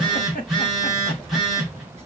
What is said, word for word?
(no speech)